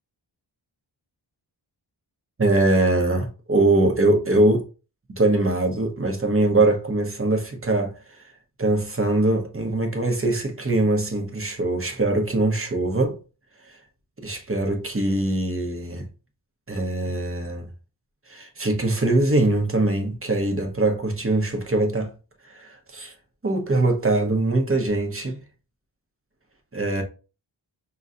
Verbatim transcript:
É, o, eu, eu tô animado, mas também agora começando a ficar pensando em como é que vai ser esse clima assim pro show. Espero que não chova, espero que é, fique friozinho também, que aí dá pra curtir um show, porque vai estar super lotado, muita gente.